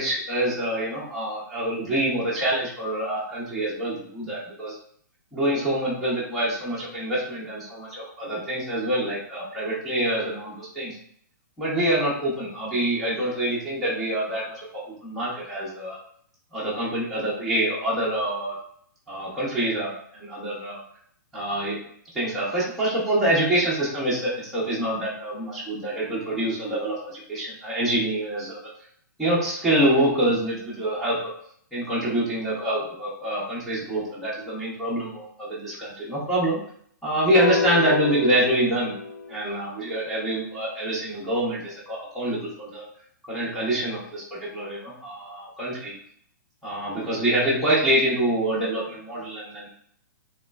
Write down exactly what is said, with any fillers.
as uh, you know uh, a dream or a challenge for our country as well to do that, because doing so much will require so much of investment and so much of other things as well, like uh, private players and all those things. But we are not open. Uh, we I don't really think that we are that much of an open market as uh, other company, other yeah, other uh, uh, countries are, and other uh, uh, things are. First, first of all, the education system is itself is not that uh, much good that it will produce a level of education, uh, engineers, uh, you know, skilled workers which would uh, help in contributing the uh, uh, uh, country's growth. And that is the main problem of, with this country. No problem. Uh, we understand that will be gradually done, and uh, we, uh, every uh, every single government is accountable for the current condition of this particular you know uh, country, uh, because we have been quite late into a development model, and then